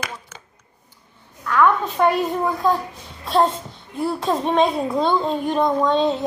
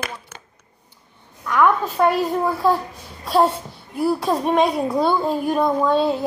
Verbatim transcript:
I'll prefer using one because you because we making glue and you don't want it.